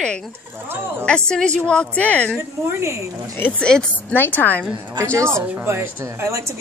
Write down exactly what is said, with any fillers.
Oh, as soon as you walked in. Good morning. It's it's nighttime. I know, but I like to be